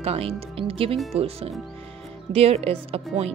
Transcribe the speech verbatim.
kind and giving person, there is a point